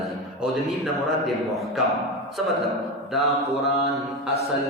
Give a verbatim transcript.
او د میم نه مراد د محکم. څه مطلب؟ دا قرآن اصل